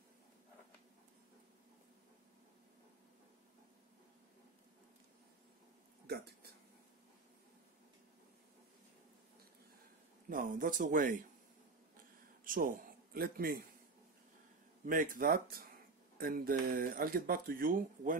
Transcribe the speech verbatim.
Got it. Now that's the way. So let me make that, and uh, I'll get back to you when